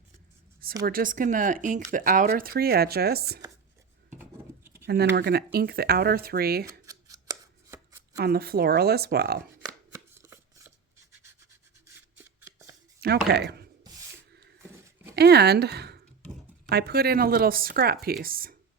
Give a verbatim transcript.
So we're just going to ink the outer three edges, and then we're going to ink the outer three on the floral as well. Okay. And I put in a little scrap piece.